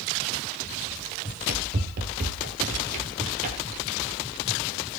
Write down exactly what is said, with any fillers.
(no speech)